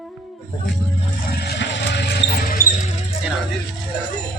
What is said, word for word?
(no speech)